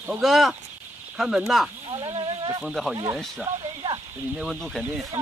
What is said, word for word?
猴哥，开门呐！这封的好严实啊，这里面温度肯定很。